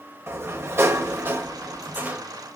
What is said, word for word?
(no speech)